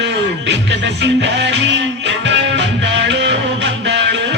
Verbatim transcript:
ಬಿಕ್ಕದ ಸಿಂಗಾರಿ ಬಂದಾಳು ಬಂದಾಳು